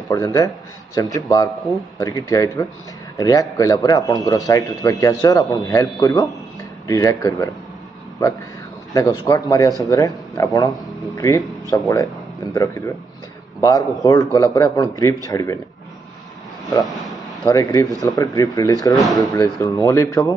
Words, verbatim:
पर्यंत सेमती बार को धरिकी ठिया होइतबे रिएक्ट कइला परे आपनकर साइड रे कैचर आपन हेल्प करबो रिएक्ट करबार बाक देखो स्क्वाट मारिया सगरे आपन ग्रिप सब बळे एंत रखि देबे बार को होल्ड कला परे आपन ग्रिप छाड़ीबे नै थरे ग्रिप इसला परे ग्रिप रिलीज करबे ग्रिप रिलीज कर नो लिफ्ट हबो